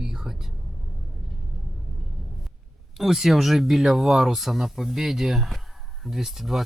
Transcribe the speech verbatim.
їхати. Ось я вже біля Варуса на Побєді. двісті двадцять